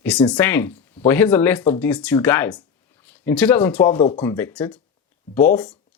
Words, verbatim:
It's insane. But here's a list of these two guys. In two thousand twelve, they were convicted. Both